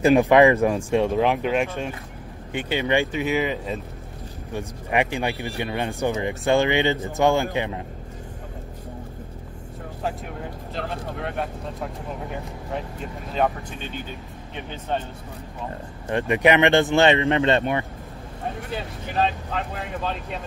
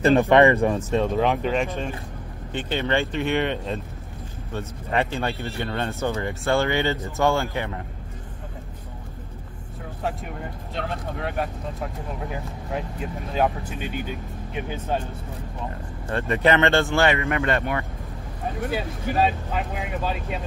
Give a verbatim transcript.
in the fire zone still, the wrong direction. He came right through here and was acting like he was going to run us over. Accelerated. It's all on camera. Okay. Sir, we'll talk to you over here. Gentlemen, I'll be right back. I'm going to talk to him over here. Right? Give him the opportunity to give his side of the story as well. Uh, the camera doesn't lie. Remember that more. I understand. And I, I'm wearing a body cam.